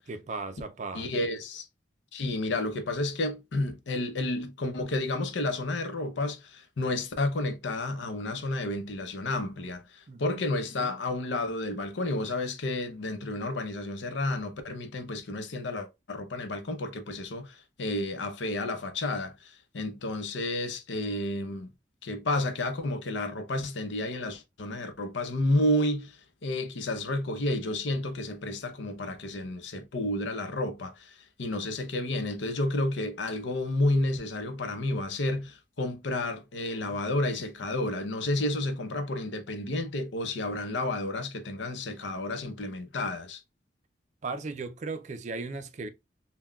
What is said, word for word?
¿Qué pasa, Y parce? es, sí, mira, lo que pasa es que el, el, como que digamos que la zona de ropas no está conectada a una zona de ventilación amplia, porque no está a un lado del balcón. Y vos sabes que dentro de una urbanización cerrada no permiten pues que uno extienda la, la ropa en el balcón, porque pues eso eh, afea la fachada. Entonces, em, ¿qué pasa? Queda como que la ropa extendida ahí en la zona de ropas muy eh, quizás recogida, y yo siento que se presta como para que se, se pudra la ropa y no se seque bien. Entonces yo creo que algo muy necesario para mí va a ser comprar eh, lavadora y secadora. No sé si eso se compra por independiente o si habrán lavadoras que tengan secadoras implementadas. Parce, yo creo que sí hay unas que